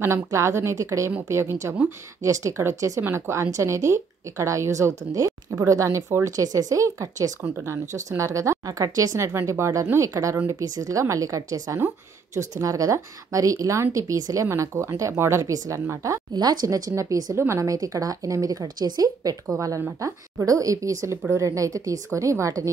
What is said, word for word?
మనం క్లాత్ అనేది ఇక్కడ ఏం ఉపయోగించాము, జస్ట్ ఇక్కడ వచ్చేసి మనకు అంచు అనేది ఇక్కడ యూజ్ అవుతుంది. ఇప్పుడు దాన్ని ఫోల్డ్ చేసేసి కట్ చేసుకుంటున్నాను. చూస్తున్నారు కదా, ఆ కట్ చేసినటువంటి బార్డర్ను ఇక్కడ రెండు పీసెస్గా మళ్ళీ కట్ చేశాను. చూస్తున్నారు కదా, మరి ఇలాంటి పీసులే మనకు అంటే బార్డర్ పీసులు అనమాట. ఇలా చిన్న చిన్న పీసులు మనమైతే ఇక్కడ ఎనిమిది కట్ చేసి పెట్టుకోవాలన్నమాట. ఇప్పుడు ఈ పీసులు ఇప్పుడు రెండు అయితే తీసుకొని వాటిని